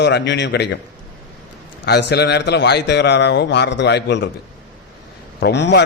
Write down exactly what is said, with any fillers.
ஒரு அந்யோன்யம் கிடைக்கும். அது சில நேரத்தில் வாய் தகராறாகவும் மாறுறதுக்கு வாய்ப்புகள் இருக்குது. ரொம்ப